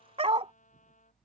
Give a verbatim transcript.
(no speech)